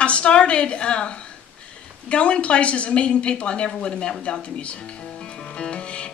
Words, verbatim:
I started uh, going places and meeting people I never would have met without the music.